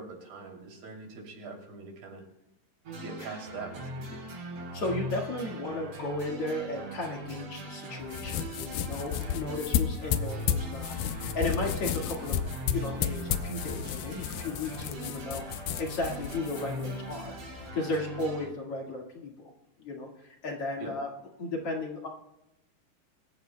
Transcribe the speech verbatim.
of a time. Is there any tips you have for me to kind of get past that? So you definitely want to go in there and kind of gauge the situation. You know, notice who's in there, who's not. And it might take a couple of, you know, days, a few days, or maybe a few weeks for you to know exactly who the regulars are. Because there's always the regular people, you know. And then yeah. uh, depending on